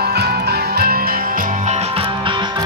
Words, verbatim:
(no speech)